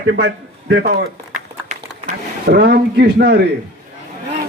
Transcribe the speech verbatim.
पाठिंबा देत आहोत. रामकृष्ण हरी.